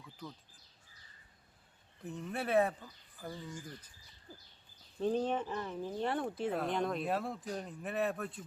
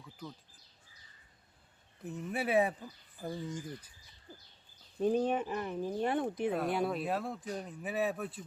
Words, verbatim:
കുത്തുകൂട്ടി. അപ്പം ഇന്നലെ ആയപ്പം അത് നീര് വെച്ചു. മിനിയാന്ന് കുത്തിയത് മിനിയാന്ന് കുത്തിയതാണ്. ഇന്നലെ ആയപ്പോൾ